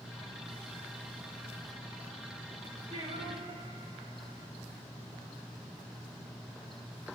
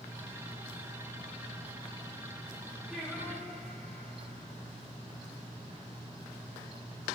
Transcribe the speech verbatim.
(no speech)